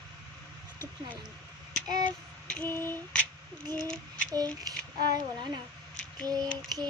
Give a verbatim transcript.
Es gibt eine F, G, G, H, I, well, I know. G, G,